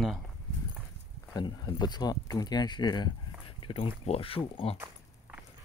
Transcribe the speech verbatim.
那很很不错，中间是这种果树啊。